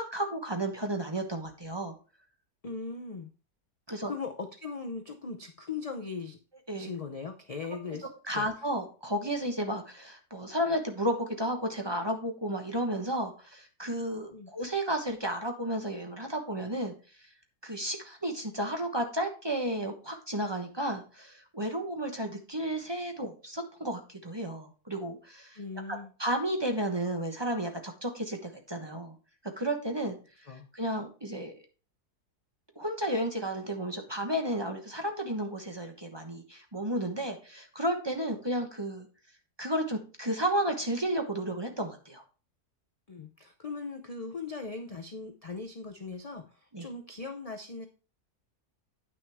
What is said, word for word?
막 하고 가는 편은 아니었던 것 같아요. 음. 그래서 그러면 어떻게 보면 쪼끔 예. 즉흥적이신 거네요. 계획을 그래서 네. 가서 거기에서 이제 막 뭐 사람들한테 물어보기도 하고 제가 알아보고 막 이러면서 음. 그곳에 가서 이렇게 알아보면서 여행을 하다 보면은 그 시간이 진짜 하루가 짧게 확 지나가니까 외로움을 잘 느낄 새도 없었던 것 같기도 해요. 그리고 약간 음. 밤이 되면은 왜 사람이 약간 적적해질 때가 있잖아요. 그러니까 그럴 때는 그쵸. 그냥 이제 혼자 여행지 가는 데 보면 좀 밤에는 아무래도 사람들이 있는 곳에서 이렇게 많이 머무는데 그럴 때는 그냥 그 그거를 좀 그 상황을 즐기려고 노력을 했던 것 같아요. 음. 그러면 그 혼자 여행 다신 다니신 것 중에서 네. 좀 기억나시는